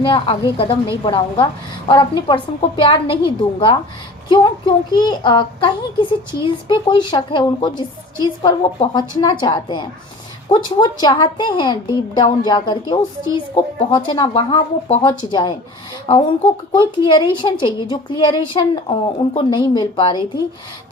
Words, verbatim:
मैं आगे कदम नहीं बढ़ाऊंगा और अपने पर्सन को प्यार नहीं दूंगा। क्यों? क्योंकि आ, कहीं किसी चीज़ पे कोई शक है उनको, जिस चीज़ पर वो पहुंचना चाहते हैं, कुछ वो चाहते हैं डीप डाउन जा कर के उस चीज़ को पहुंचना, वहाँ वो पहुंच जाए। उनको कोई क्लियरेशन चाहिए, जो क्लियरेशन उनको नहीं मिल पा रही थी।